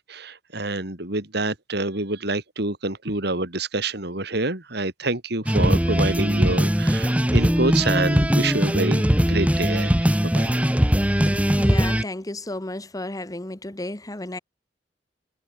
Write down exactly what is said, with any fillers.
And with that, uh, we would like to conclude our discussion over here. I thank you for providing your inputs and wish you a very great day ahead. Bye bye. Yeah, thank you so much for having me today. Have a nice